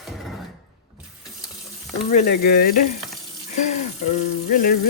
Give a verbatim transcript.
Really good. Really, really.